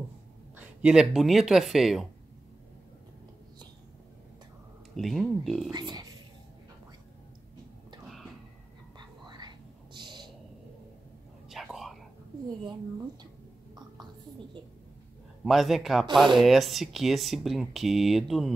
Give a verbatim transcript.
E ele é bonito ou é feio? Lindo. Mas é muito apavorante. E agora? E ele é muito cocôzinho. Mas vem cá, parece que esse brinquedo